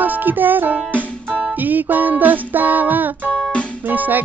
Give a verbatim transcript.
mosquitero y cuando estaba me sacaba